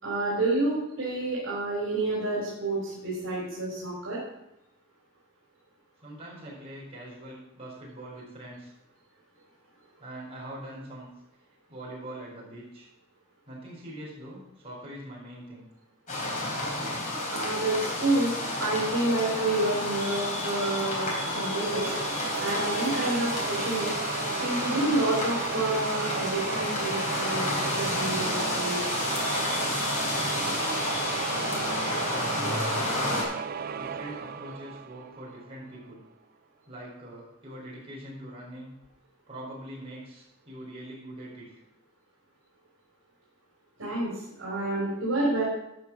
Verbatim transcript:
Uh, do you play uh, any other sports besides uh, soccer? Sometimes I play casual basketball with friends, and I have done some volleyball at the beach. Nothing serious though, soccer is my main thing. Uh, that's cool. I feel like we were more of uh, opposite. And I'm kind of specialist. So you do a lot of uh, different things. Different approaches work for different people. Like uh, your dedication to running probably makes you really good at it. Thanks. And you are